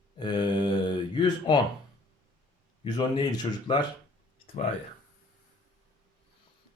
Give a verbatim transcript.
Ee, yüz on. yüz on neydi çocuklar? İtfaiye.